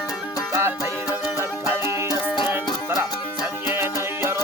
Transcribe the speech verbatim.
(no speech)